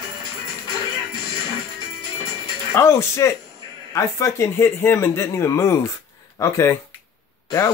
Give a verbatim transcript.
Oh shit! I fucking hit him and didn't even move. Okay.